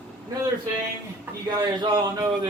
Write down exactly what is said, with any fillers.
Another thing you guys all know that